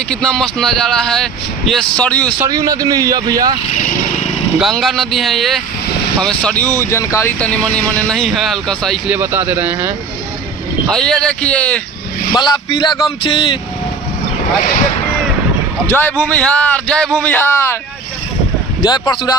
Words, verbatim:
कितना मस्त नज़ारा है। ये सरयू सरयू नदी नहीं है भैया, गंगा नदी है ये। हमें सरयू जानकारी तनी मनी मने नहीं है, हल्का सा इसलिए बता दे रहे हैं। आइए देखिए बला पीला गमछी, जय भूमिहार, जय भूमिहार, जय परशुराम।